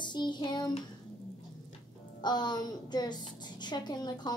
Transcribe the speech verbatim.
See him um, just checking the comments.